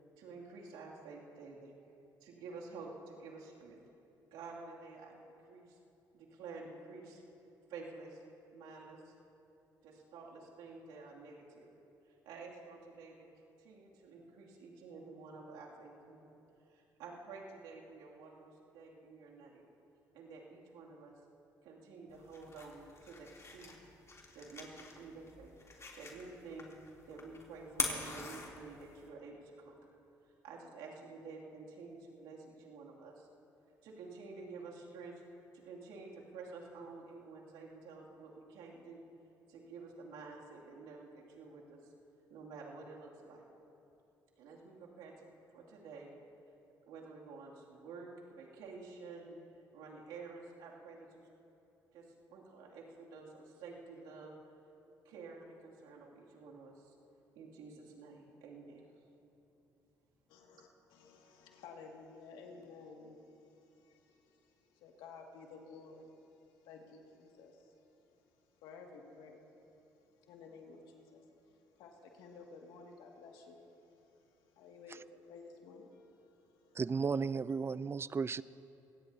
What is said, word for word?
to increase our faith daily, to give us hope, to give us strength. God, may I increase, declare increase faithless, mindless, just thoughtless things that are negative. I ask you today to continue to increase each and every one of our faith. I pray today for your wondrous day in your name, and that each one of us continue to hold on to that peace that makes us even faith, that anything that we pray for, that you are able to conquer. I just ask you today to continue to bless each and one of us, to continue to give us strength, to continue to press us on even when Satan tells us what we can't do, to give us the mindset and know that you're with us no matter what it looks like. And as we prepare to, for today, whether we're going to work, vacation, running errands, I pray that you just sprinkle an extra dose of safety, love, care, and concern on each one of us. In Jesus' name, amen. Hallelujah, amen. To God be the glory. Thank you, Jesus, for every prayer. In the name of Jesus. Pastor Kendall, good morning. God bless you. Are you able to pray this morning? Good morning, everyone. Most gracious